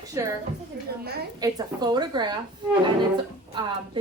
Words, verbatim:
Picture. It's a photograph, and it's um.